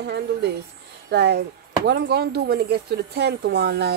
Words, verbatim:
handle this. Like, what I'm gonna do when it gets to the tenth one, like